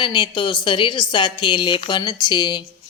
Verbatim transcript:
ને તો શરીર સાથે લેપન છે।